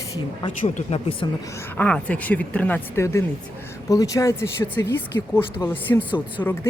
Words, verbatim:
сім. А що тут написано? А, це якщо від тринадцяти одиниць. Получається, що це віскі коштувало сімсот сорок дев'ять.